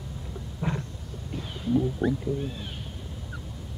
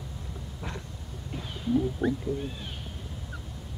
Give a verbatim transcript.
Bom ponto.